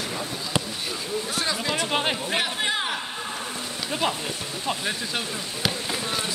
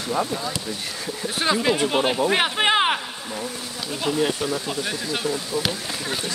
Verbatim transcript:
Jeszcze raz pięć, Bonek! Wyjazd, wyjazd! No, nie miałeś to na tym,